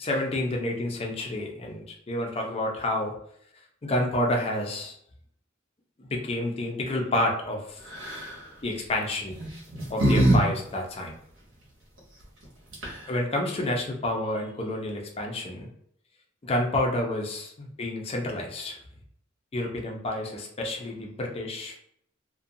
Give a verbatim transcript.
seventeenth and eighteenth century, and we were talking about how gunpowder has became the integral part of the expansion of the empires at that time. When it comes to national power and colonial expansion, gunpowder was being centralized. European empires, especially the British,